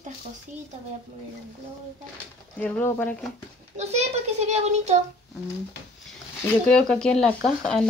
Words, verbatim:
Estas cositas voy a poner un globo acá. ¿Y el globo para qué? No sé, para que se vea bonito. Uh-huh. Y yo creo que aquí en la caja...